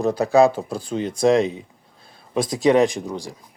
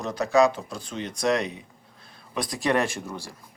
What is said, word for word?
така, то працює це. І ось такі речі, друзі.